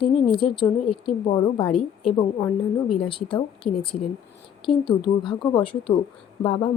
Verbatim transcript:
তিনি নিজের জন্য একটি বড় বাড়ি এবং অন্যান্য বিলাসিতাও কিনেছিলেন, কিন্তু দুর্ভাগ্যবশত বাবা